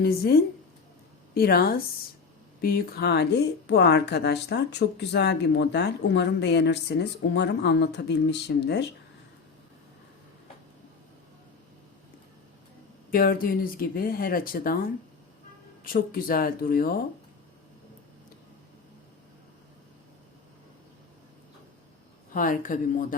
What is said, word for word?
Modelimizin biraz büyük hali bu arkadaşlar. Çok güzel bir model. Umarım beğenirsiniz. Umarım anlatabilmişimdir. Gördüğünüz gibi her açıdan çok güzel duruyor. Harika bir model.